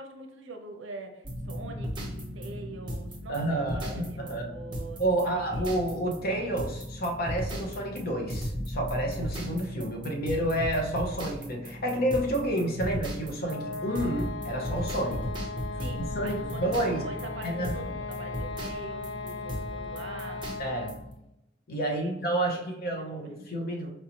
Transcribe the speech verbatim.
gosto muito do jogo é, Sonic, Tails, nossa, o, a, o, o Tails só aparece no Sonic dois, só aparece no segundo filme. O primeiro é só o Sonic mesmo. É que nem no videogame, você lembra que o Sonic um era só o Sonic? Sim, Sonic dois apareceu todo mundo, apareceu o Tails, o outro lá. É. E aí, então, acho que o filme